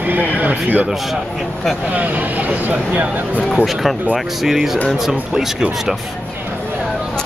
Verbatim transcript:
and a few others. Of course, current Black Series and some Play School stuff.